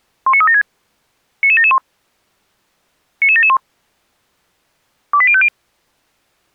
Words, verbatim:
(no speech)